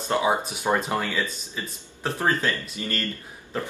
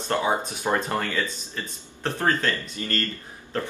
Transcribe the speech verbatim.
the art to storytelling. It's it's the three things. You need the